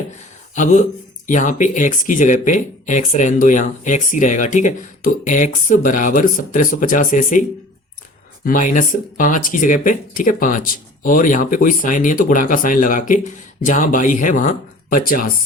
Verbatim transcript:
अब यहाँ पे x की जगह पे x रहने दो, यहाँ x ही रहेगा, ठीक है। तो x बराबर सत्रह सौ पचास ऐसे ही माइनस पाँच की जगह पे, ठीक है, पाँच, और यहाँ पे कोई साइन नहीं है तो गुणा का साइन लगा के जहाँ बाई है वहां पचास,